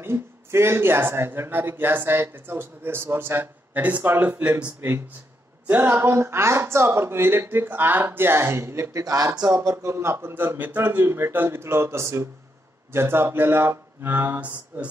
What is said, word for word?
आणि fail gas आहे, जळणारी gas आहे, त्याचा उष्णतेचा सोर्स आहे, that is called flame spray. जर आपण आर्कचा वापर करू, इलेक्ट्रिक आर्क जे आहे, इलेक्ट्रिक आर्कचा वापर करून आपण जर मेटल मेटल वितळवत असू, ज्याचा आपल्याला